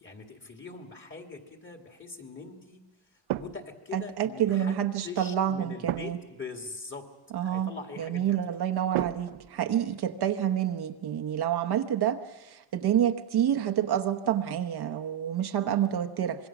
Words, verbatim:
يعني تقفليهم بحاجة كده بحيث إن أنتِ متأكدة إن أتأكد إن ما ما حدش حدش من طلّعهم البيت كمان. بالضبط، هيطلّع آه، أي حاجة جميل، الله تانية. ينوّر عليك، حقيقي كانت تايهة منّي، يعني لو عملت ده الدنيا كتير هتبقى ضابطة معايا ومش هابقى متوترة.